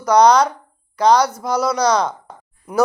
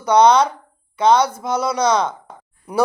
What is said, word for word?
তার কাজ ভালো না।